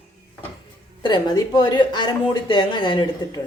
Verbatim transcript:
ഇത്രയും മതി. ഇപ്പോൾ ഒരു അരമൂടി തേങ്ങ ഞാൻ എടുത്തിട്ടുണ്ട്.